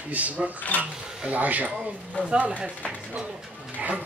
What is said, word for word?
يسبق العشاء.